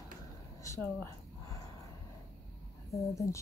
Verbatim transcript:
So uh, the